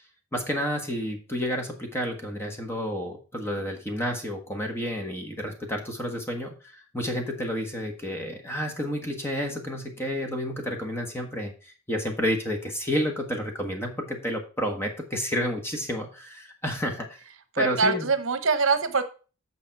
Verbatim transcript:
Más que nada, si tú llegaras a aplicar lo que vendría siendo, pues, lo del gimnasio, comer bien y de respetar tus horas de sueño, mucha gente te lo dice de que: "Ah, es que es muy cliché eso, que no sé qué, es lo mismo que te recomiendan siempre". Y yo siempre he dicho de que: "Sí, loco, te lo recomiendan porque te lo prometo que sirve muchísimo". Pero Pero claro, sí. entonces muchas gracias por